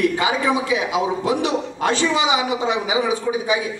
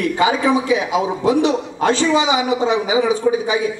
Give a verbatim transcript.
ಈ ಕಾರ್ಯಕ್ರಮಕ್ಕೆ ಅವರು ಬಂದು ಆಶೀರ್ವಾದ ಅನ್ನೋ ತರ ನೆರವೇರಿಸಿಕೊಟ್ಟಿದ್ದಕ್ಕಾಗಿ